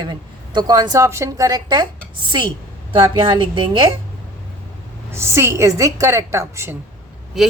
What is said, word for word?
Seven. तो कौन सा ऑप्शन करेक्ट है? सी। तो आप यहाँ लिख देंगे सी इज द करेक्ट ऑप्शन। यही